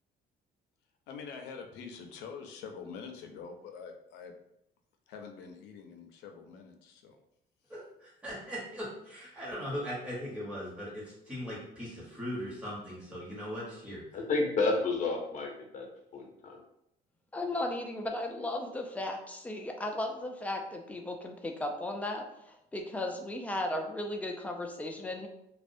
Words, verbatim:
I mean, I had a piece of toast several minutes ago, but I, I haven't been eating in several minutes, so. I don't know who, I, I think it was, but it seemed like a piece of fruit or something, so you know what, here. I think Beth was off mic at that point in time. I'm not eating, but I love the fact, see, I love the fact that people can pick up on that because we had a really good conversation in